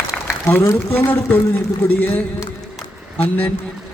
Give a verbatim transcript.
அவரோடு தோளோடு தோள் நிற்கக்கூடிய அண்ணன்